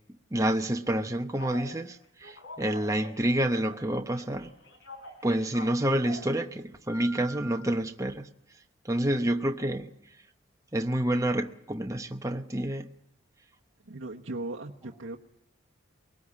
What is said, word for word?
La desesperación, como dices, el- la intriga de lo que va a pasar, pues si no sabes la historia, que fue mi caso, no te lo esperas. Entonces yo creo que es muy buena recomendación para ti, ¿eh? No, yo, ah, yo creo